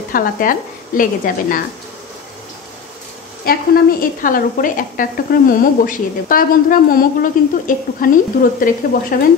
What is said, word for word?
থালাতে আর লেগে যাবে না। এখন আমি এই থালার উপরে একটা একটা করে মোমো বসিয়ে দেব। তবে বন্ধুরা মোমোগুলো কিন্তু একটুখানি দূরত্ব রেখে বসাবেন,